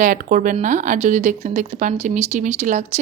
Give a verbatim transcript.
Add করবেন না। আর যদি দেখতে দেখতে পান যে মিষ্টি মিষ্টি লাগছে